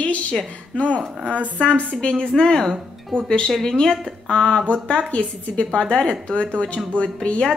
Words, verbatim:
вещи, ну, сам себе не знаю, купишь или нет, а вот так, если тебе подарят, то это очень будет приятно.